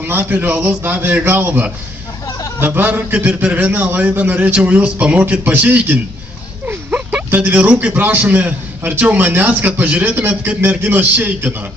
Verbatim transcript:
Napilio alus davė į galvą. Dabar, kaip ir per vieną laidą, norėčiau jūs pamokyti pašeikinti. Tad vyrukai prašome arčiau manęs, kad pažiūrėtumėt, kaip merginos šeikina.